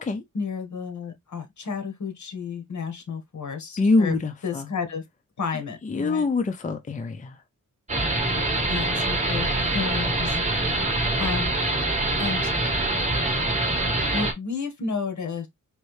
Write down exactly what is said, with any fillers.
Okay. near the uh, Chattahoochee National Forest for this Beautiful. kind of climate, right? Beautiful area. Absolutely. And um, and we we've noted